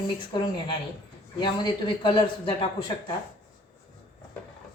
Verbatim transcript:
Mix करून घेणार आहे। यामध्ये तुम्ही कलर सुद्धा टाकू शकता।